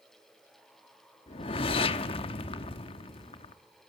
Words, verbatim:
(no speech)